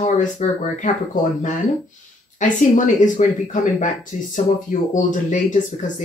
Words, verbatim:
Taurus, Virgo, or Capricorn man. I see money is going to be coming back to some of you older ladies because they